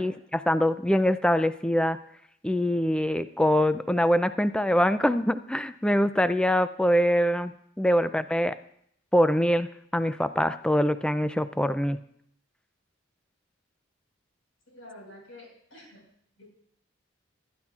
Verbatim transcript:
ya estando bien establecida y con una buena cuenta de banco, me gustaría poder devolverle por mil a mis papás todo lo que han hecho por mí. Sí, la verdad que